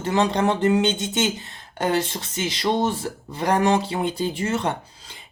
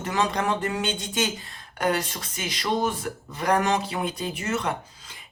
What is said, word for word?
demande vraiment de méditer euh, sur ces choses vraiment qui ont été dures